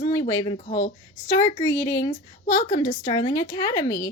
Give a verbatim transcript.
wave and call, "Star greetings! Welcome to Starling Academy!